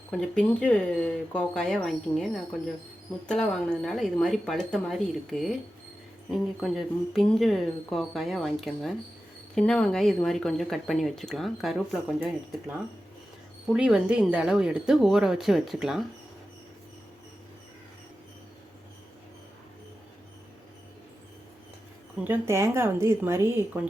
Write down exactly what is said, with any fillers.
கொஞ்சம் பிஞ்சு கோக்காயாக வாங்கிக்கிங்க. நான் கொஞ்சம் முத்தலாக வாங்கினதுனால இது மாதிரி பழுத்த மாதிரி இருக்குது. நீங்கள் கொஞ்சம் பிஞ்சு கோக்காயாக வாங்கிக்கோங்க. சின்ன வெங்காயம் இது மாதிரி கொஞ்சம் கட் பண்ணி வச்சுக்கலாம். கருவேப்பிலை கொஞ்சம் எடுத்துக்கலாம். புளி வந்து இந்த அளவு எடுத்து ஊற வச்சு வச்சுக்கலாம். கொஞ்சம் தேங்காய் வந்து இது மாதிரி கொஞ்சம்